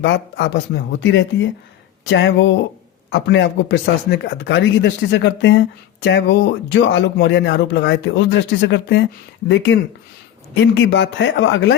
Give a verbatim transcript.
बात आपस में होती रहती है, चाहे वो अपने आप को प्रशासनिक अधिकारी की दृष्टि से करते हैं, चाहे वो जो आलोक मौर्य ने आरोप लगाए थे उस दृष्टि से करते हैं, लेकिन इनकी बात है। अब अगला